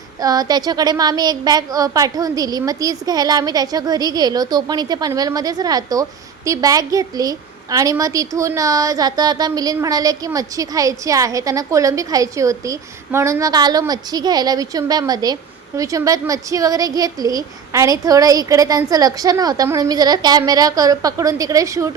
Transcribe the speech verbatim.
त्याच्याकडे मग आम्ही एक बॅग पाठवून दिली. मग तीच घ्यायला आम्ही त्याच्या घरी गेलो. तो पण इथे पनवेलमध्येच राहतो. ती बॅग घेतली आणि मग तिथून जाता जाता मिलिंद म्हणाले की मच्छी खायची आहे. त्यांना कोलंबी खायची होती म्हणून मग आलो मच्छी घ्यायला विचुंब्यामध्ये. विचुंब्यात मच्छी वगैरे घेतली आणि थोडं इकडे त्यांचं लक्ष नव्हतं म्हणून मी जरा कॅमेरा कर पकडून तिकडे शूट